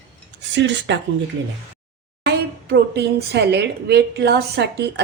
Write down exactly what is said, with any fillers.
Seeds टाकून घेतलेले आहे. High protein salad weight लॉससाठी